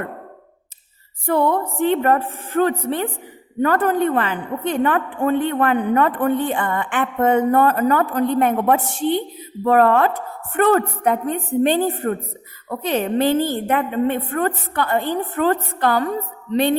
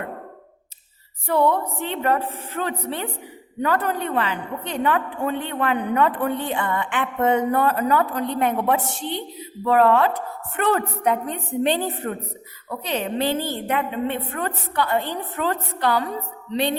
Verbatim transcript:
So she brought fruits, means not only one, okay, not only one, not only uh, apple, not, not only mango, but she brought fruits, that means many fruits, okay, many, that fruits, in fruits comes many